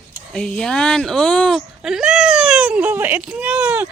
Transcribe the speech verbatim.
Ayan, oh. Alang, babait nga.